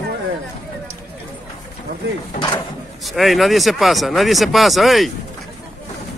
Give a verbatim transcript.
Ey, nadie se pasa, nadie se pasa, ey.